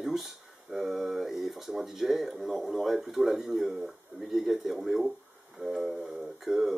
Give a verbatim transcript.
Youth euh, et forcément D J, on, on aurait plutôt la ligne euh, Mulliez-Guette et Roméo euh, que